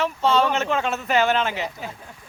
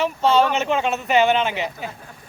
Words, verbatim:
പാവങ്ങൾക്ക് കൊടുക്കണത് സേവനാണെങ്കിൽ